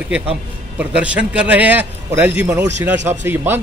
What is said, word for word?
कि हम प्रदर्शन कर रहे हैं और एलजी मनोज सिन्हा साहब से ये मांग